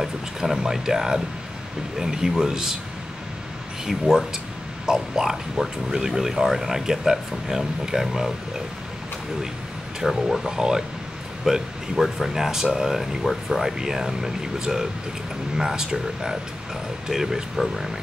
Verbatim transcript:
It was kind of my dad, and he was, he worked a lot. He worked really, really hard, and I get that from him. Like, I'm a, a really terrible workaholic, but he worked for NASA, and he worked for I B M, and he was a, like, a master at uh, database programming.